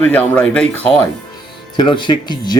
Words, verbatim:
যে আমরা এটাই খাওয়াই, সেটা সে কি